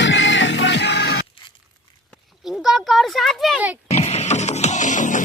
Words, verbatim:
ఇంకొకరు సాత్విక్